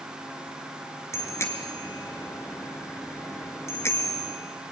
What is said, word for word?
(no speech)